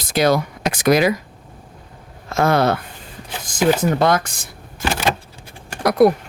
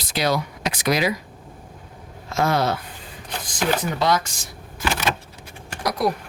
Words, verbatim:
scale excavator. Uh, let's see what's in the box. Oh, cool.